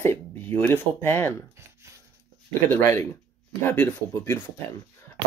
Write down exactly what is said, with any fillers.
It's a beautiful pen. Look at the writing. Not beautiful, but beautiful pen.